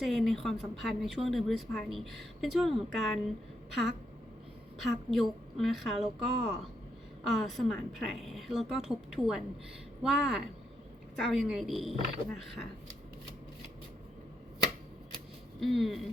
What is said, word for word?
เจนในความสัมพันธ์ในช่วงเดือนพฤษภาคมนี้เป็นช่วงของการพักพักยกนะคะแล้วก็สมานแผลแล้วก็ทบทวนว่าจะเอายังไงดีนะคะอืม